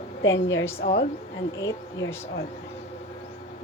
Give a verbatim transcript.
ten years old and eight years old.